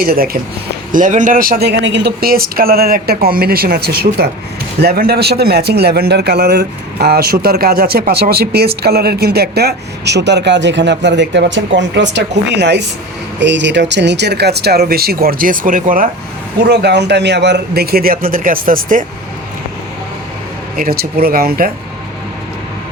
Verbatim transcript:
এই যে দেখেন ল্যাভেন্ডারের সাথে এখানে কিন্তু পেস্ট কালারের একটা কম্বিনেশন আছে সুতার, ল্যাভেন্ডারের সাথে ম্যাচিং ল্যাভেন্ডার কালারের সুতার কাজ আছে, পাশাপাশি পেস্ট কালারের কিন্তু একটা সুতার কাজ এখানে আপনারা দেখতে পাচ্ছেন। কন্ট্রাস্টটা খুবই নাইস। এই যে এটা হচ্ছে নিচের কাজটা আরও বেশি গর্জিয়াস করে করা। পুরো গাউনটা আমি আবার দেখিয়ে দিই আপনাদেরকে আস্তে আস্তে। এটা হচ্ছে পুরো গাউনটা।